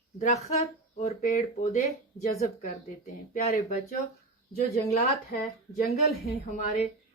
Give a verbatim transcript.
दरख्त और पेड़ पौधे जज़ब कर देते हैं। प्यारे बच्चों, जो जंगलात है, जंगल हैं हमारे,